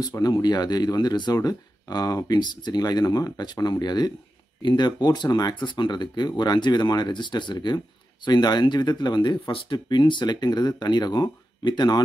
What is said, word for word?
Use பண்ண முடியாது. இது வந்து ரிசர்வ்டு பின்ஸ் சரிங்களா, இதை நம்ம டச் பண்ண முடியாது. இந்த போர்ட்ஸை நம்ம ஆக்சஸ் பண்ணுறதுக்கு ஒரு அஞ்சு விதமான ரெஜிஸ்டர்ஸ் இருக்குது. ஸோ இந்த அஞ்சு விதத்தில் வந்து ஃபஸ்ட்டு பின் செலக்ட்டுங்கிறது தனி ரகம், மித்த நாலு